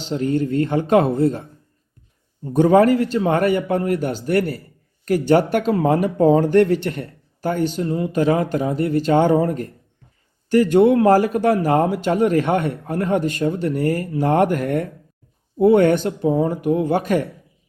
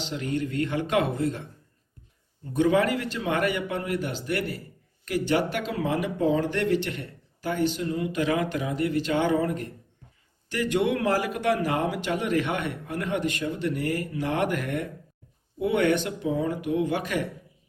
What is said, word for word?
ਸਰੀਰ ਵੀ ਹਲਕਾ ਹੋਵੇਗਾ। ਗੁਰਬਾਣੀ ਵਿੱਚ ਮਹਾਰਾਜ ਆਪਾਂ ਨੂੰ ਇਹ ਦੱਸਦੇ ਨੇ ਕਿ ਜਦ ਤੱਕ ਮਨ ਪਾਉਣ ਦੇ ਵਿੱਚ ਹੈ ਤਾਂ ਇਸ ਨੂੰ ਤਰ੍ਹਾਂ ਤਰ੍ਹਾਂ ਦੇ ਵਿਚਾਰ ਆਉਣਗੇ, ਅਤੇ ਜੋ ਮਾਲਕ ਦਾ ਨਾਮ ਚੱਲ ਰਿਹਾ ਹੈ, ਅਨਹਦ ਸ਼ਬਦ ਨੇ, ਨਾਦ ਹੈ, ਉਹ ਐਸ ਪਾਉਣ ਤੋਂ ਵੱਖ ਹੈ।